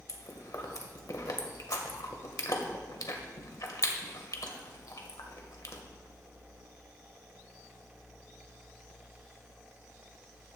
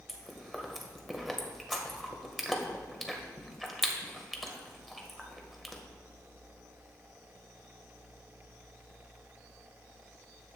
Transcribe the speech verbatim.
(no speech)